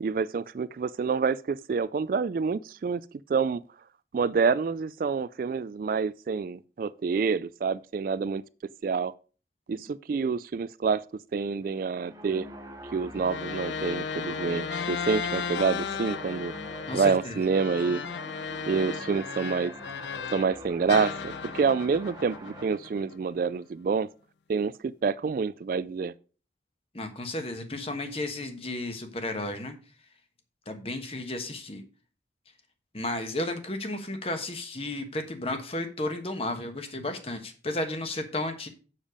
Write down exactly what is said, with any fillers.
e vai ser um filme que você não vai esquecer. Ao contrário de muitos filmes que são modernos e são filmes mais sem roteiro, sabe? Sem nada muito especial. Isso que os filmes clássicos tendem a ter, que os novos não têm, infelizmente. Você sente uma pegada assim quando Com vai certeza. ao cinema e, e os filmes são mais, são mais sem graça? Porque ao mesmo tempo que tem os filmes modernos e bons, tem uns que pecam muito, vai dizer. Não, com certeza. Principalmente esses de super-heróis, né? Tá bem difícil de assistir. Mas eu lembro que o último filme que eu assisti, preto e branco, foi o Touro Indomável. Eu gostei bastante. Apesar de não ser tão anti...